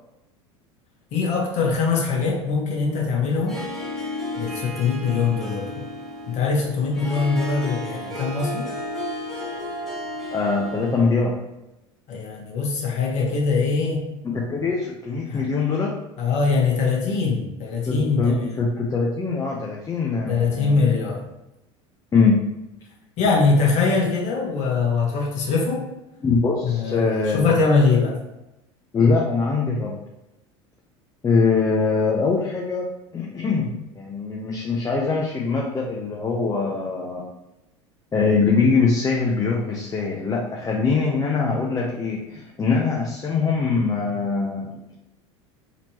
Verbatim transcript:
ايه اكتر خمس حاجات ممكن انت تعملهم ب ستمية مليون دولار؟ انت عارف ستمية مليون دولار يعني كام مصري؟ آه ثلاثة مليار. يعني بص حاجة كده ايه. انت بتقول ايه ستمية مليون دولار؟ اه يعني تلاتين تلاتين تمام. ثلاثين اه ثلاثين. تلاتين مليار. امم يعني تخيل كده و- وهتروح تصرفه. بص آه، شوف آه هتعمل ايه بقى. لا انا عندي برضه. آه اول حاجه يعني مش مش عايز امشي بمبدأ اللي هو آه، اللي بيجي بالساهل بيروح بالساهل. لا خليني ان انا هقول لك ايه، ان انا اقسمهم آه،